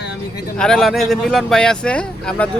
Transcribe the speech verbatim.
আরে লনে যে মিলন ভাই আছে আমরা